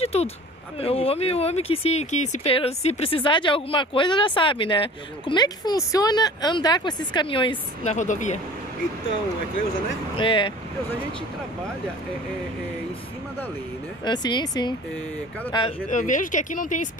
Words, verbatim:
de tudo. O homem, o homem que, se, que se, se precisar de alguma coisa já sabe, né? Como é que funciona andar com esses caminhões na rodovia? Então, é Cleusa, né? É. Cleusa, a gente trabalha é, é, é, em cima da lei, né? Ah, sim, sim. É, cada trajeto ah, eu vejo que aqui não tem espaço